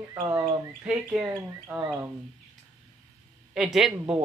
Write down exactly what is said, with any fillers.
um, picking, um, it didn't boil.